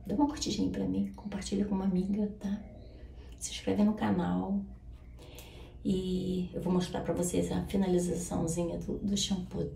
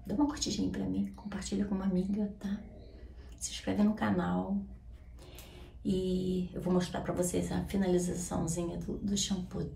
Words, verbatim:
Dá uma curtidinha pra mim, compartilha com uma amiga, tá? Se inscreve no canal. E eu vou mostrar pra vocês a finalizaçãozinha do, do shampoo.